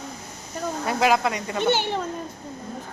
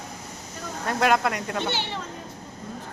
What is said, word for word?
ನಂಗೆ ಬೇಡಪ್ಪ, ನಿಂತಿನಪ್ಪ.